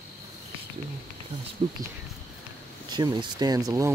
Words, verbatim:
Still kind of spooky. The chimney stands alone.